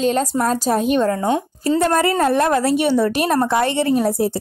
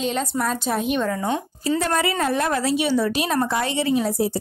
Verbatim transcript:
எல்லாம் ஸ்மாஷ் ஆகி வரணும். இந்த மாதிரி நல்லா வதங்கி வந்தோட்டி நம்ம காய்கறிகளை சேர்த்து